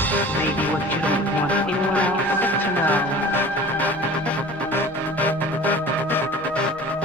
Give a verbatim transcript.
Maybe what you don't want anyone else to know.